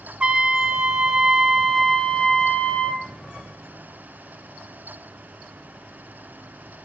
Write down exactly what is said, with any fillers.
(no speech)